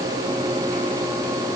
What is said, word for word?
(no speech)